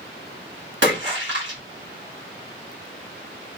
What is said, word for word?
(no speech)